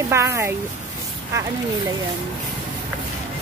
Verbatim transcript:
bahay, ah, ano nila yan.